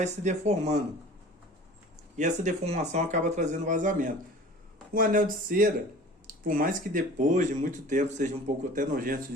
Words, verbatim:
vai se deformando. E essa deformação acaba trazendo vazamento. O anel de cera, por mais que depois de muito tempo seja um pouco até nojento